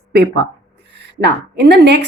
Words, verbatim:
paper. Now, in the next